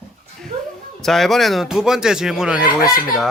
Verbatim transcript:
자, 이번에는 두 번째 질문을 해보겠습니다.